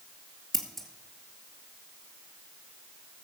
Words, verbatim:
(no speech)